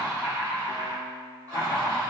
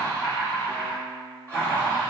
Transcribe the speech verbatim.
(no speech)